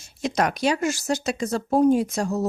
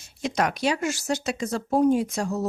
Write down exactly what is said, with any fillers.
І так, як же все ж таки заповнюється головка?